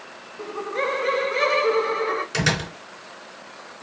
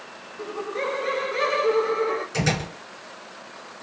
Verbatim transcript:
(no speech)